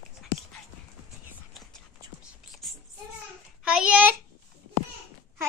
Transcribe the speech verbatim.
Hayır.